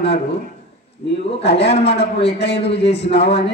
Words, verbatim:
నీవు కళ్యాణ మండపం ఎక్కడ ఎందుకు చేసినావు అని